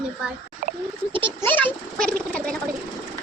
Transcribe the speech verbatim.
Nepal. Tipid. Ngayon lang. Kuya, tipid ko na. Kuya,